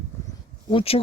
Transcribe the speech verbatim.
uçuk